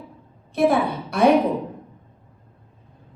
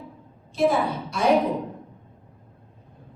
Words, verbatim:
깨달아 알고